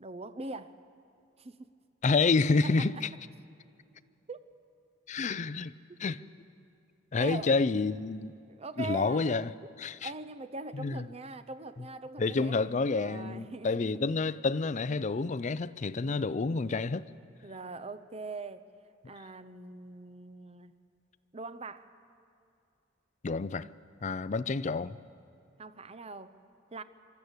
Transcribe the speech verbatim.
Đồ uống bia. Ê. Ê, Ê, chơi gì ok lộ quá vậy. ê nhưng mà chơi phải trung thực nha, trung thực nha, trung thực Thì trung đi. thực rõ Rồi. ràng, tại vì tính nói tính nó nãy thấy đồ uống con gái thích thì tính nói đồ uống con trai thích. Rồi ok. À, đồ ăn vặt. Đồ ăn vặt. À, bánh tráng trộn. Không phải đâu. Lạnh.